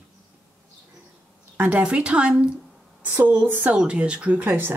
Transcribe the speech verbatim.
And every time Saul's soldiers grew closer,